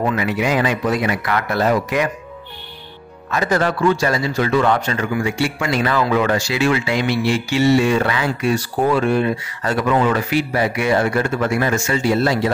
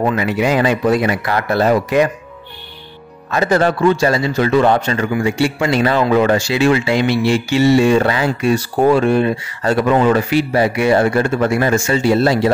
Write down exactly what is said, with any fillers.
நினைக்கிறேன், ஏன்னா இப்போதைக்கு எனக்கு காட்டலை. ஓகே, அடுத்ததாக க்ரூ சேலஞ்சுன்னு சொல்லிட்டு ஒரு ஆப்ஷன் இருக்கும். இதை கிளிக் பண்ணிங்கன்னா உங்களோட ஷெடியூல் டைமிங்கு, கில்லு, ரேங்க்கு, ஸ்கோரு, அதுக்கப்புறம் உங்களோட ஃபீட்பேக்கு, அதுக்கடுத்து பார்த்தீங்கன்னா ரிசல்ட் எல்லாம் இங்கே